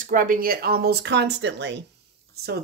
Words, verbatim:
scrubbing it almost constantly. So